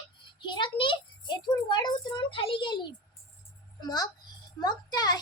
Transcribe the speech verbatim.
हिरकणी येथून गड उतरून खाली गेली. मग मग त्या